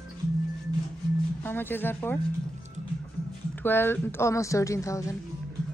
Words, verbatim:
How much is that for? twelve, almost thirteen thousand.